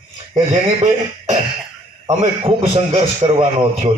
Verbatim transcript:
કે જેની બે અમે ખૂબ સંઘર્ષ કરવાનો થયો